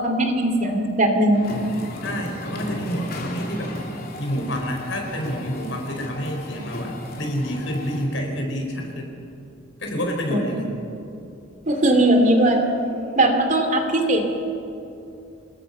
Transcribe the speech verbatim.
มันไม่ได้ยินเสียงแบบหนึ่งใช่แล้วก็จะมีที่แบบมีหูฟังนะถ้าเป็นหูหูฟังคือจะทำให้เสียงเราอะได้ยินดีขึ้นได้ยินไกลขึ้นได้ยินชัดขึ้นก็ถือว่าเป็นประโยชน์ก็คือมีแบบนี้ด้วยแบบมันต้องอัพพิเศษ